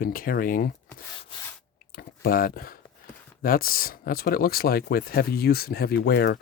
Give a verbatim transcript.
been carrying. But that's that's what it looks like with heavy use and heavy wear